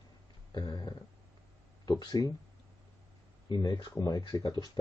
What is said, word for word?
ε, το ψ είναι έξι κόμμα έξι εκατοστά